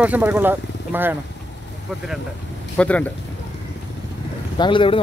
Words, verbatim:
വർഷം പഴക്കമുള്ള മഹയാണ്? മുപ്പത്തിരണ്ട്. മുപ്പത്തിരണ്ട്. താങ്കൾ ഇത് എവിടെ